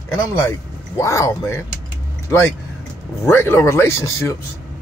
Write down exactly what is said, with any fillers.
And I'm like, wow, man. Like, regular relationships